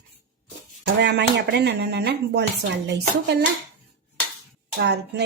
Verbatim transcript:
હવે આમાં અહીં આપણે નાના નાના બોલ્સ વાળી લઈશું પહેલાં. તો આ રીતના